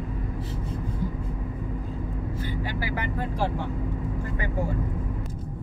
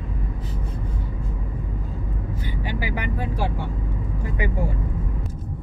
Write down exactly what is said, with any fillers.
กันไปบ้านเพื่อนก่อนบอกไม่ไปโบสถ์